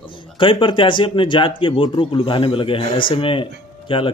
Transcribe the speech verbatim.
कई प्रत्याशी अपने जात के वोटरों को लुभाने में लगे हैं, ऐसे में क्या लगता है